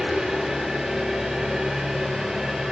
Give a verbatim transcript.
(no speech)